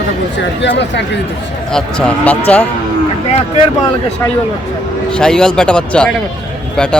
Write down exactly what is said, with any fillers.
আচ্ছা, বাচ্চা শাহিওয়াল বেটা বাচ্চা বেটা